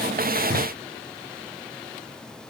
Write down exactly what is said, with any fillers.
(no speech)